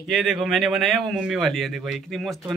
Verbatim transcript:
ये देखो मैंने बनाया, वो मम्मी वाली है। देखो ये कितनी मस्त